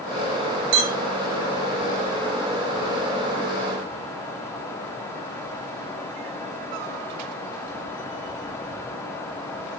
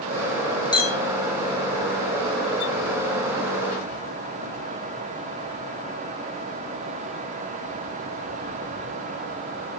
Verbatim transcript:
(no speech)